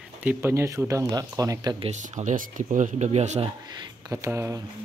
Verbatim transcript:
tipenya sudah nggak connected guys, alias tipe sudah biasa kata